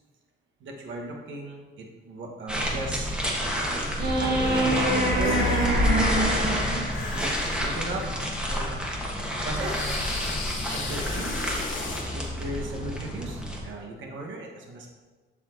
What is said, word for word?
that you are looking it wa- uh, just you know once again, if there is a good reviews, uh, you can order it as soon as